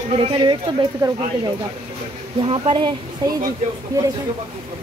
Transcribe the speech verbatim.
ये देखिए रेट तो बेफिक्र होकर के जाएगा। यहाँ पर है सही जी, ये देखिए